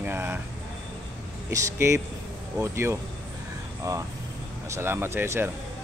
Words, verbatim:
uh, Escape Audio. Uh, salamat sa iyo, sir.